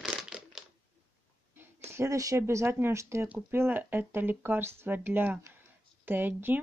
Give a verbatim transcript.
Следующее обязательно, что я купила, это лекарство для Тедди.